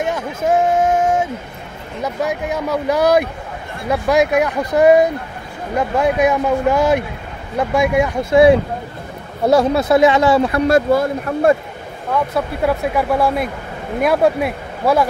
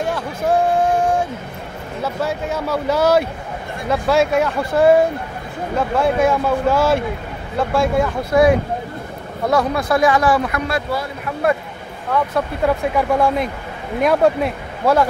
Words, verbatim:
يا حسين لبيك يا مولاي لبيك يا حسين لبيك يا مولاي لبيक या हुसैन अल्लाहुम्मा सल्ली अला मोहम्मद व आले मोहम्मद। आप सबकी तरफ से करबला में नियाबत में मौला